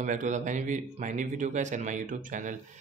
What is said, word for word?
Welcome back to the my new video guys and my YouTube channel.